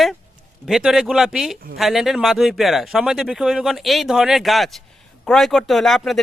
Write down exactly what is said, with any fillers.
ভেতরে গোলাপি থাইল্যান্ডের মাধবী পেয়ারা। সম্মানিত বিক্রয়গণ, এই ধরনের গাছ ক্রয় করতে হলে আপনাদের